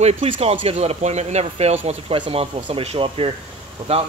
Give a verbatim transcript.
Please call and schedule that appointment. It never fails. Once or twice a month will somebody show up here without